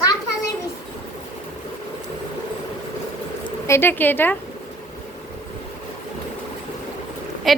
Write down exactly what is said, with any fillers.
এটা কি এটা এটা